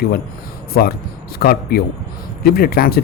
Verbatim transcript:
given for Scorpio. Jupiter transit